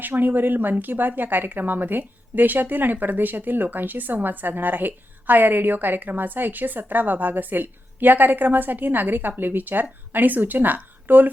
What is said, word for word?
आकाशवाणीवरील मन की बात या कार्यक्रमामध्ये देशातील आणि परदेशातील लोकांशी संवाद साधणार आहे. हा या रेडिओ कार्यक्रमाचा एकशे सतरावा भाग असेल. या कार्यक्रमासाठी नागरिक आपले विचार आणि सूचना टोल